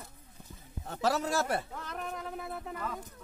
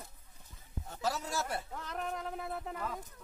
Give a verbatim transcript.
परम रंगा पे